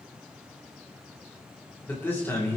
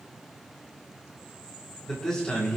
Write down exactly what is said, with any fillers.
But this time